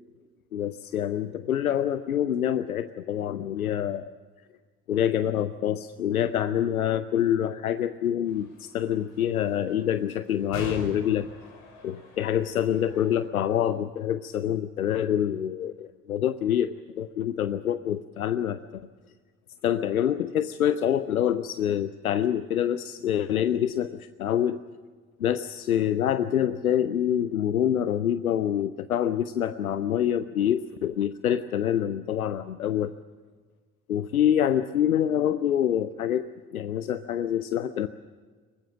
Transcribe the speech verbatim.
بس يعني أنت كل عملة فيهم ليها متعتها طبعًا وليها وليها جمالها الخاص وليها تعليمها، كل حاجة فيهم بتستخدم فيها إيدك بشكل معين ورجلك، في حاجة بتستخدم إيدك ورجلك مع بعض وفي حاجة بتستخدمهم بالتبادل، الموضوع كبير، الموضوع كبير أنت لما تروح وتتعلم هت هتستمتع، يعني ممكن تحس شوية صعوبة في الأول بس في التعليم وكده بس لإن جسمك مش متعود، بس بعد كده بتلاقي إيه مرونة رهيبة وتفاعل جسمك مع المَيّة بيفرق بيختلف تمامًا طبعًا عن الأول. وفي يعني في منها برضه حاجات يعني مثلًا حاجة زي السباحة التنفسية